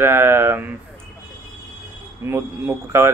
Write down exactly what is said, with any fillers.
ముక్కు కవర్